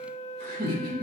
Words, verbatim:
(no speech)